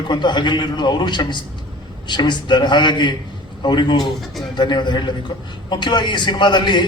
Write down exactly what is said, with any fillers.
ಅಂತ ಹಗಲಿರುಳು ಅವರು ಶ್ರಮಿಸ್ ಶ್ರಮಿಸಿದ್ದಾರೆ. ಹಾಗಾಗಿ ಅವರಿಗೂ ಧನ್ಯವಾದ ಹೇಳಬೇಕು. ಮುಖ್ಯವಾಗಿ ಈ ಸಿನಿಮಾದಲ್ಲಿ